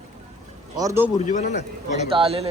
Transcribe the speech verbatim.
और दो भुर्जी बना ना. आलेले